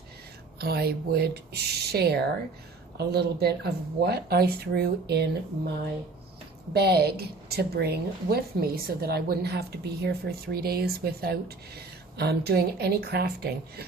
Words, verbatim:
I would share a little bit of what I threw in my bag to bring with me so that I wouldn't have to be here for three days without um, doing any crafting.